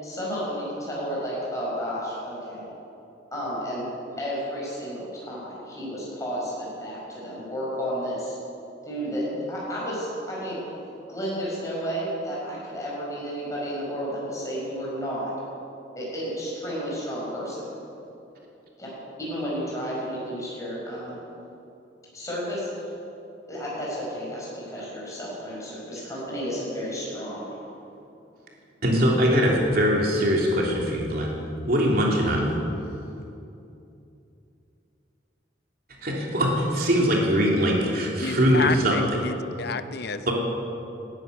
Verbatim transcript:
Some of 'em you can tell were like, "Oh gosh, okay." Um, and every single time he was pausing it back to them, "Work on this, do that." I I was I mean, Glenn, there's no way that I could ever meet anybody in the world that would say you are not a an extremely strong person. Yeah, even when you drive and you lose your, um, service, that that's okay, that's because your cell phone service company isn't very strong. And so I got a very serious question for you, Glenn. What are you munching on? Well, it seems like you're eating, like, He's fruit or acting something. he's acting as Oh